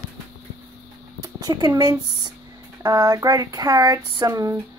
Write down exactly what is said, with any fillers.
chicken mince, uh, grated carrots, some